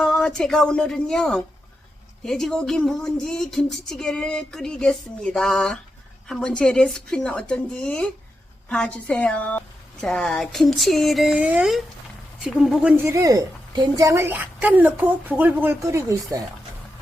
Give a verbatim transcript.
어, 제가 오늘은요 돼지고기 묵은지 김치찌개를 끓이겠습니다. 한번 제 레시피는 어떤지 봐주세요. 자, 김치를 지금 묵은지를 된장을 약간 넣고 부글부글 끓이고 있어요.